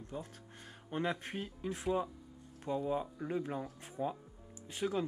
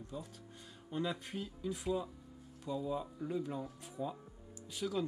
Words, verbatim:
porte. On appuie une fois pour avoir le blanc froid. Seconde